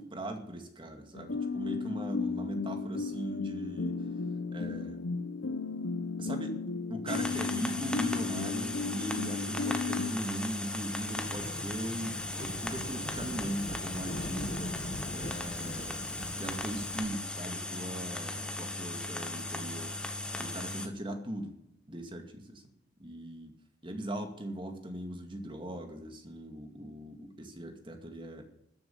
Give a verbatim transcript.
estuprado por esse cara, sabe? Tipo, meio que uma, uma metáfora, assim, de... É, sabe, o cara que é muito milionário, ele acha que pode ter tudo, pode ter tudo aquilo que tá no mundo, como a gente, que é o teu espírito, sabe? Tua, tua força interior. E o cara tenta tirar tudo desse artista, assim. E, e é bizarro porque envolve também o uso de drogas, assim, o, o, esse arquiteto ali é...